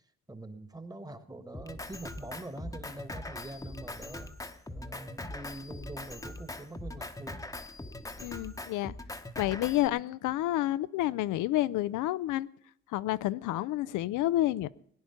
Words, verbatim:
Và mình phấn đấu học đồ đó, kiếm học bổng rồi đó, cho nên đâu có thời gian đâu mà đỡ ờ, đi lung tung rồi cuối cùng cũng mất liên lạc luôn. Ừm, dạ. Vậy bây giờ anh có ờ, lúc nào mà nghĩ về người đó không anh? Hoặc là thỉnh thoảng anh sẽ nhớ về người,